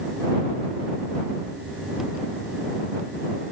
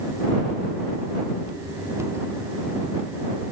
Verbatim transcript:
(no speech)